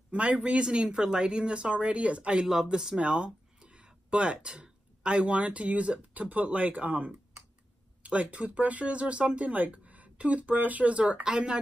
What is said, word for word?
my reasoning for lighting this already is I love the smell, but I wanted to use it to put like, um, like toothbrushes or something, like toothbrushes, or I'm not